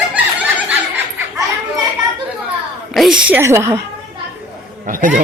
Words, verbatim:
Ay, siya lang.